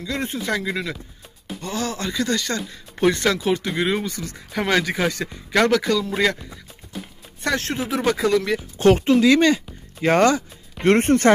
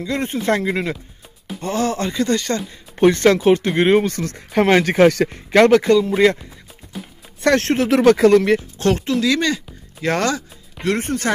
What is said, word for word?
Görürsün sen gününü. Aa arkadaşlar, polisten korktu, görüyor musunuz? Hemencik kaçtı. Gel bakalım buraya. Sen şurada dur bakalım bir. Korktun değil mi? Ya görürsün sen.